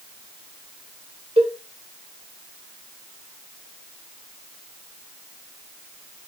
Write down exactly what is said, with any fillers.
(no speech)